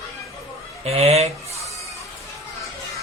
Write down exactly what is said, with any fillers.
X